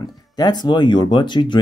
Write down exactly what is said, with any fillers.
That's why your battery drains.